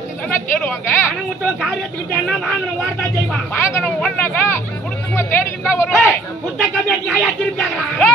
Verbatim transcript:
இதெல்லாம் தேடுவாங்க. பணம் கொடுத்தவன் காரியத்துக்கிட்டா வாங்கணும் வார்த்தா செய்வான். வாங்கணும் ஒன்னாக்கா கொடுத்துக்குவ தேடிக்கிட்டா வருவாங்க. புத்தகம் திருப்பி